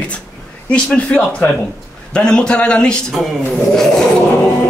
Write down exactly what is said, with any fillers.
Ich bin für Abtreibung. Deine Mutter leider nicht.